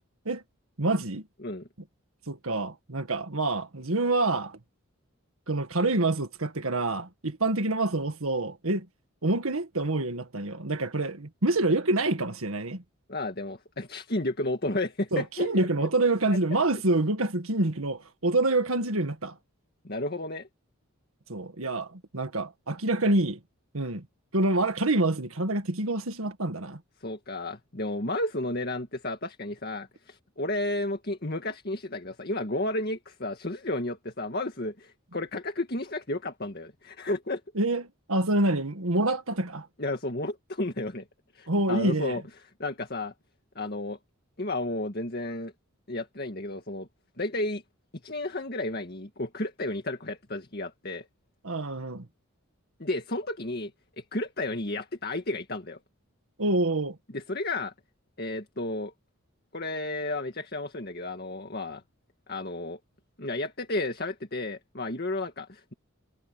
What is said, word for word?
え、マジ？うん。そっか。なんか、まあ、自分は、この軽いマウスを使ってから、一般的なマウスを押すと、え、重くねって思うようになったんよ。だからこれ、むしろ良くないかもしれないね。まあでも、筋力の衰そう、え。筋力の衰えを感じる。マウスを動かす筋肉の衰えを感じるようになった。なるほどね。そう、いや、なんか、明らかに、うん、このま軽いマウスに体が適合してしまったんだな。そうか。でも、マウスの値段ってさ、確かにさ、俺もき昔気にしてたけどさ、今 ごーまるにエックス さ、諸事情によってさ、マウス、これ価格気にしなくてよかったんだよね。え、あ、それ何もらったとか？いや、そう、もらったんだよね。お、あの、そう、いいね。なんかさ、あの、今はもう全然やってないんだけど、その、だいたいいちねんはんぐらい前に、こう、狂ったようにタルコやってた時期があって、うん。で、その時に、え、狂ったようにやってた相手がいたんだよ。おー、で、それが、えーっと、これはめちゃくちゃ面白いんだけど、あの、まあ、あの、いややってて、喋ってて、まあ、いろいろなんか、